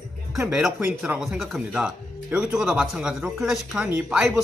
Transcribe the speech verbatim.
큰 매력 포인트라고 생각합니다. 여기 쪽도 마찬가지로 클래식한 이 파이브